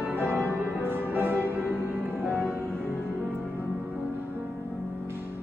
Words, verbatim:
(no speech)